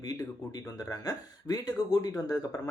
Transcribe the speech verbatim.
வீட்டுக்கு கூட்டிட்டு வந்துடுறாங்க. வீட்டுக்கு கூட்டிட்டு வந்ததுக்கு அப்புறமா